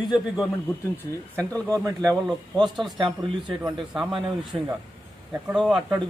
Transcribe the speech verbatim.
BJP government గుర్తించి central government లెవెల్లో postal stamp release చేయడం అంటే సామాన్య విషయం కాదు. ఎక్కడో అట్టడుగు